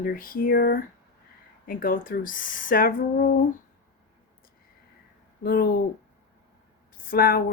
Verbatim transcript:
under here and go through several little flowers